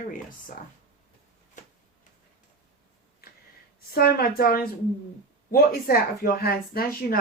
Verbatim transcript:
Aquarius. So, my darlings, what is out of your hands? And as you know,